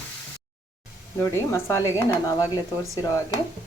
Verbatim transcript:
ನೋಡಿ, ಮಸಾಲೆಗೆ ನಾನು ಆವಾಗಲೇ ತೋರಿಸಿರೋ ಹಾಗೆ